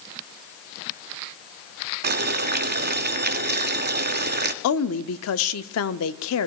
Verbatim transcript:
only because she found they cared